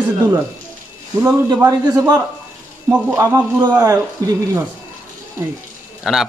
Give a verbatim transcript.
দুলাল দুলাল উঠে বাড়ি দিয়েছে পর আমার পুরো পিড়ি পিড়ি আছে।